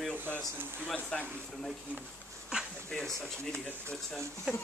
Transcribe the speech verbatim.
real person. You won't thank me for making him appear such an idiot, but um,